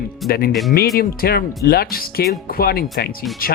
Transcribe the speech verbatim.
that in the medium term, large-scale quarantines in China